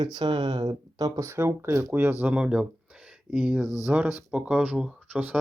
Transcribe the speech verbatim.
Це та посилка, яку я замовляв. І зараз покажу, що саме.